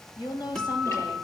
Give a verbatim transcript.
You'll know someday.